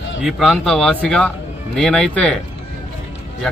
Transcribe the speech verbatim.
ఈ ప్రాంత వాసిగా నేనైతే